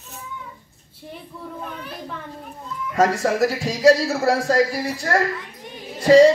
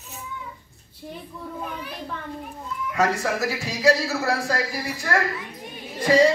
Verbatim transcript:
छे गुरुआं दी बानी है। हाँ जी संगत जी ठीक है जी, गुरु ग्रंथ साहिब जी विच छे